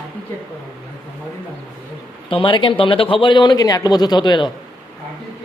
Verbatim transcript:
તમારે કેમ તમને તો ખબર જ હોવાનું કે નહીં આટલું બધું થતું એ તો